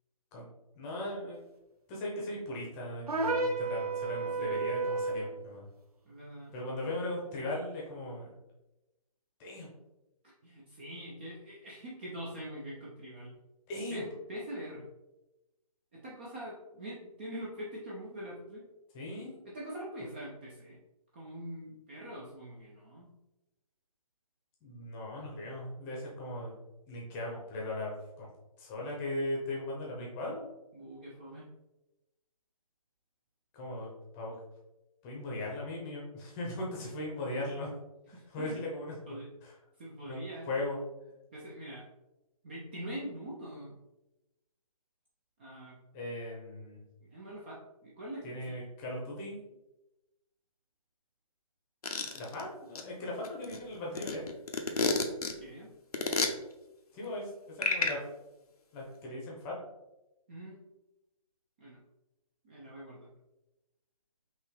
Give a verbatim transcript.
No, entonces hay que ser purista, como entenderlo, sabemos debería de cómo salió, ¿no? ¿Verdad? Pero cuando veo algo tribal es como, damn, Sí, que, que todos sabemos que es con tribal. damn. P- PSVR. Esta cosa bien, tiene los PlayStation Move de la Play. ¿Sí? Esta cosa lo puede usar en P C. Como un perro, supongo que no. No, no creo. Debe ser como linkeado completo a la consola que estoy jugando, la Play cuatro. Uh, qué fome. Como, pa- ¿puedes modiarlo a mí? Mi, me pregunto si puedes modiarlo. Ponerle como unos, Pod- Se unos podría. juegos. P C, mira, veintinueve minutos. Ah, Em, es malo fat. ¿Cuál es la experiencia? tiene Call of Duty. La F A T, ¿no? Es que la F A T es la que tiene el bandido. ¿Qué? Sí, pues, esa es como la, la que le dicen F A T. Mm, bueno, me la voy a guardar.